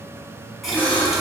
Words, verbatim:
(no speech)